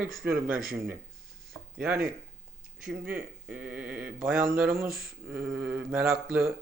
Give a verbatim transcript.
istiyorum ben şimdi. Yani şimdi e, bayanlarımız e, meraklı,